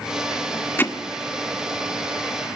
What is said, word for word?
(no speech)